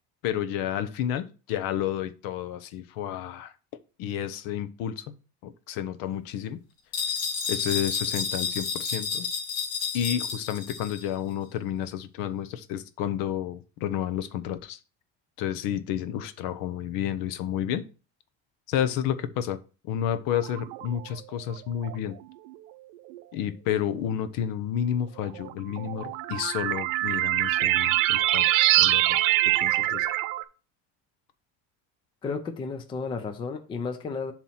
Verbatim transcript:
pero ya al final ya lo doy todo así, ¡fua! Y ese impulso o- se nota muchísimo, ese sesenta al cien por ciento. Y justamente cuando ya uno termina esas últimas muestras es cuando renuevan los contratos. Entonces, si te dicen, uff, trabajó muy bien, lo hizo muy bien. O sea, eso es lo que pasa. Uno puede hacer muchas cosas muy bien, y, pero uno tiene un mínimo fallo, el mínimo error, y solo miran ese, el fallo, el error. ¿Qué piensas de eso? Creo que tienes toda la razón y más que nada